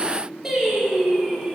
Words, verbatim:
(no speech)